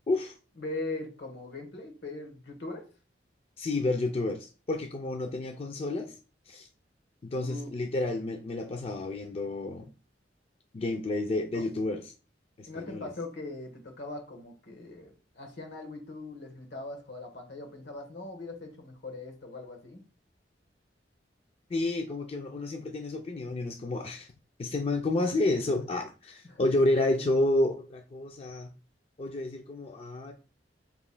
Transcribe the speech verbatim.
Uf, ver como gameplay, ver youtubers. Sí, ver youtubers, porque como no tenía consolas, entonces Uh, literal me, me la pasaba viendo gameplays de, de no, youtubers ¿y no te pasó españoles. que te tocaba como que hacían algo y tú les gritabas por la pantalla o pensabas, no, hubieras hecho mejor esto o algo así? Sí, como que uno, uno siempre tiene su opinión y uno es como, "Ah, este man, ¿cómo hace eso? Ah, o yo hubiera hecho otra cosa, o yo decir como, ah,